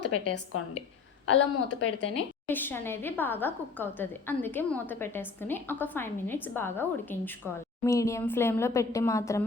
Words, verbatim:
మూత పెట్టేసుకోండి. అలా మూత పెడితేనే ఫిష్ అనేది బాగా కుక్ అవుతుంది. అందుకే మూత పెట్టేసుకుని ఒక ఫైవ్ మినిట్స్ బాగా ఉడికించుకోవాలి. మీడియం ఫ్లేమ్లో పెట్టి మాత్రమే